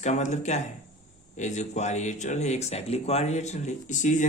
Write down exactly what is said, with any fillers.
इसका मतलब क्या है, ये जो क्वाड्रिलेटरल है एक साइक्लिक क्वाड्रिलेटरल है, इसी रीजन